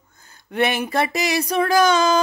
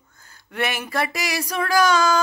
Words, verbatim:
వెంకటేశుడా